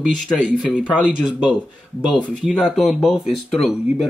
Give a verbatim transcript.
be straight, you feel me? Probably just both. Both. If you're not throwing both, it's through. You better